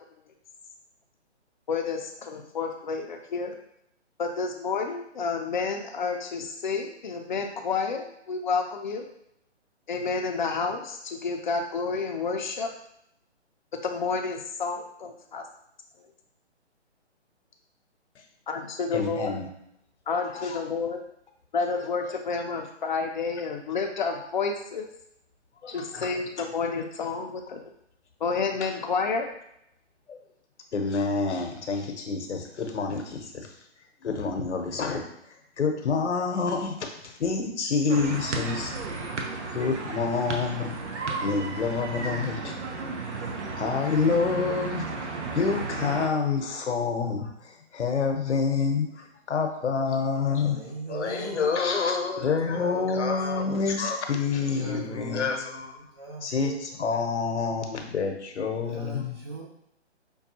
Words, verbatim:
word that's coming forth later here. But this morning, uh, men are to sing in a men choir. We welcome you, amen, in the house to give God glory and worship with the morning song of hospitality unto the amen. Lord. Unto the Lord. Let us worship Him on Friday and lift our voices to sing the morning song with Him. Go ahead, men choir. Amen. Thank you, Jesus. Good morning, Jesus. Good morning, Holy Spirit. Good morning, Jesus. Good morning, Lord. I know you come from heaven above. The Holy Spirit sits on the throne.